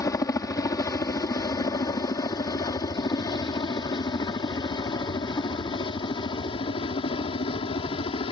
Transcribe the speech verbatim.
(no speech)